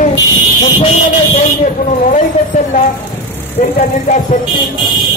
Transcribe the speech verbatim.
मुसलमानों दल में कोनो लड़ाई करते ना, इनका निंदा करती।